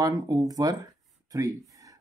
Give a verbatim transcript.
one over three.